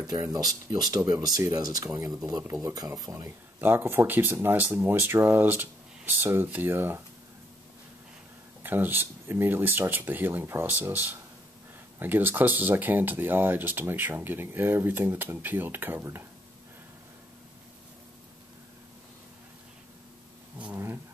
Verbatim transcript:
there, and you'll still be able to see it as it's going into the lip. It'll look kind of funny. The Aquaphor keeps it nicely moisturized, so the uh, kind of just immediately starts with the healing process. I get as close as I can to the eye just to make sure I'm getting everything that's been peeled covered. All right.